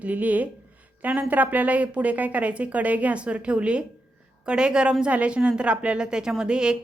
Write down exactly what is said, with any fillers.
घेतलेली आहे। त्यानंतर आपल्याला पुढे काय करायचे, कढई गॅसवर ठेवली। कढई गरम झाल्याच्या नंतर आपल्याला त्याच्यामध्ये एक